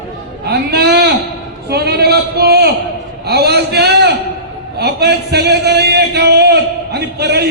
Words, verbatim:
अण्णा सोनारे बाप्पू आवाज द्या, आपण सगळेजण एक आहोत आणि परळी